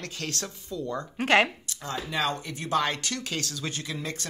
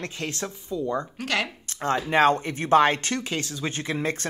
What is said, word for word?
a case of four. Okay. Uh, now, if you buy two cases, which you can mix and